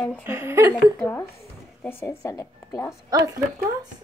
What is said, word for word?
And the lip gloss. This is the lip gloss. Oh, it's lip gloss?